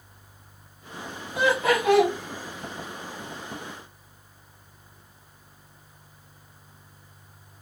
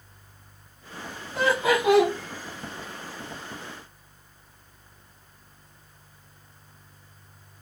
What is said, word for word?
(no speech)